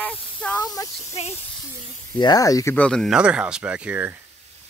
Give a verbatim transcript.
There's so much space here. Yeah, you could build another house back here.